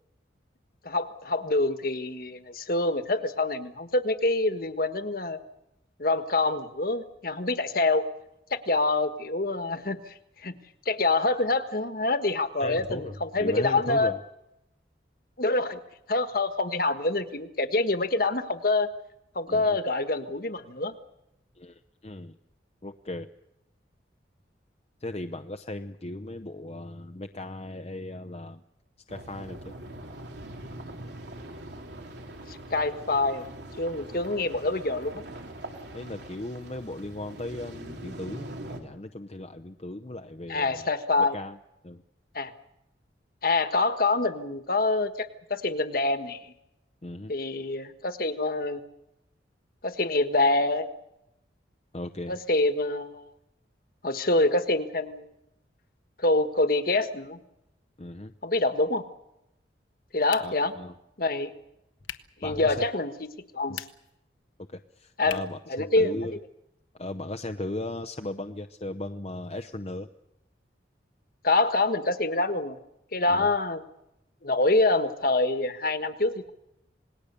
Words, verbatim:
học học đường thì ngày xưa mình thích, và sau này mình không thích mấy cái liên quan đến uh, rom-com nữa. Nhưng không biết tại sao, chắc do kiểu uh, chắc giờ hết hết hết đi học rồi á, tôi không thấy mấy cái đó nó đúng rồi, nó không, không đi học nữa nên kiểu cảm giác như mấy cái đó nó không có không có ừ. gọi gần gũi với mình nữa. Ừ. Ừ. Ok. Thế thì bạn có xem kiểu mấy bộ uh, Mecha hay là Skyfire này chứ? Skyfire chưa, mình chưa nghe bộ đó bây giờ luôn á. Đấy là kiểu mấy bộ liên quan tới um, viễn tưởng, dạng nó trong thể loại viễn tưởng với lại về à Skyfire. Ừ. À à có có mình có chắc có xem Gundam này, ừ. thì có xem uh, có xem Eva, ok, có xem uh, hồi xưa thì có xem thêm cô cô đi guest nữa, ừ. không biết đọc đúng không? Thì đó, à, thì đó, à. Vậy hiện giờ chắc mình chỉ chỉ còn ok. À, à, bạn, xem thử, à, bạn có xem thử uh, Cyberpunk chưa? Cyberpunk mà Edge Runner. Có, có, mình có xem cái đó luôn. Cái đó ừ. nổi uh, một thời hai năm trước thì